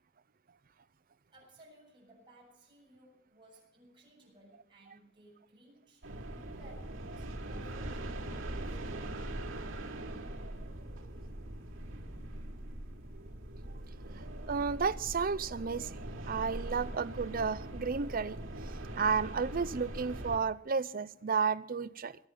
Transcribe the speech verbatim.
Absolutely, the Patsy look was incredible, and the green turret was perfectly placed. Uh, that sounds amazing. I love a good uh, green curry. I'm always looking for places that do it right.